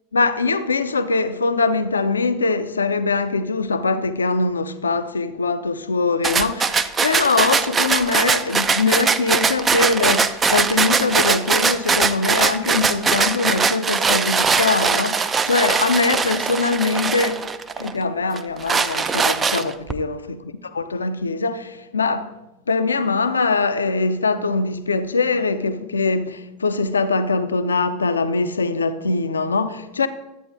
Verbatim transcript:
Ma io penso che fondamentalmente sarebbe anche giusto, a parte che hanno uno spazio in quanto suore, no? Però secondo me l'investimento a me, a mia mamma, perché io frequento molto la chiesa, ma per mia mamma è stato un dispiacere che, che fosse stata accantonata la messa in latino, no? Cioè